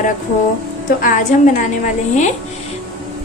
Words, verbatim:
रखो। तो आज हम बनाने वाले हैं